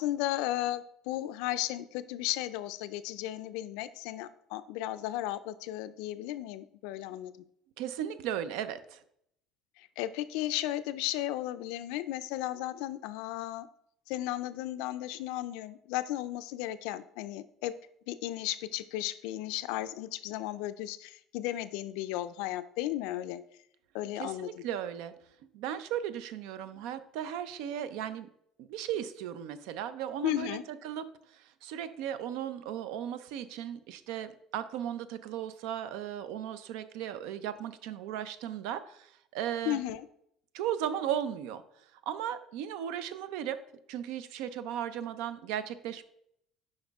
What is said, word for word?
Aslında, eee, bu her şeyin kötü bir şey de olsa geçeceğini bilmek seni a biraz daha rahatlatıyor diyebilir miyim? Böyle anladım. Kesinlikle öyle, evet. Eee, peki şöyle de bir şey olabilir mi? Mesela zaten, aaa, senin anladığından da şunu anlıyorum. Zaten olması gereken, hani, hep bir iniş, bir çıkış, bir iniş, her hiçbir zaman böyle düz gidemediğin bir yol hayat, değil mi öyle? Öyle anladım. Kesinlikle öyle. Ben şöyle düşünüyorum, hayatta her şeye, yani, bir şey istiyorum mesela ve Hı ona böyle hı. takılıp sürekli onun, o olması için, işte, aklım onda takılı olsa, eee, onu sürekli, eee, yapmak için uğraştığımda, Hı eee, hı. çoğu zaman olmuyor. Ama yine uğraşımı verip çünkü hiçbir şeye çaba harcamadan gerçekleş